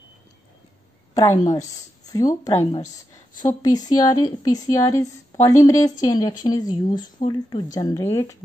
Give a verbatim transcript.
primers, few primers. So P C R, P C R is polymerase chain reaction is useful to generate